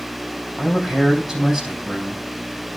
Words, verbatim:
I repaired to my stateroom.